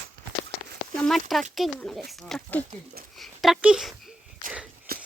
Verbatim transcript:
നമ്മൾ ട്രക്കിംഗ് ആണ് guys. Trekking trekking